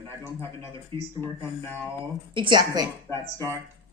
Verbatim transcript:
And I don't have another piece to work on now. Exactly. That stock